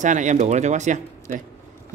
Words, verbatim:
Xa này em đổ ra cho các bác xem. Đây.